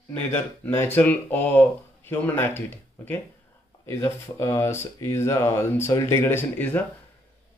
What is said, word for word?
neither natural or human activity. Okay, is a uh, is a soil degradation is a